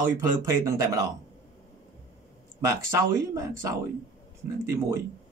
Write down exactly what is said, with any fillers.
ยเพลิดเพลินตั้งแต่มาลองบากซอยบากซอยนั่นตีมวย